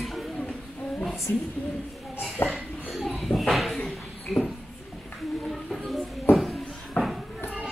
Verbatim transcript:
Merci.